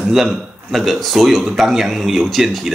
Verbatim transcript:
承认那个所有的当阳奴有健体的